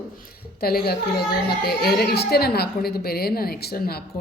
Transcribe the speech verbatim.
ತಲೆಗೆ ಹಾಕಿರೋದು ಮತ್ತು ಎರಡು ಇಷ್ಟೇ ನಾನು ಹಾಕ್ಕೊಂಡಿದ್ದು, ಬೇರೆ ನಾನು ಎಕ್ಸ್ಟ್ರಾ ಹಾಕ್ಕೊಂಡು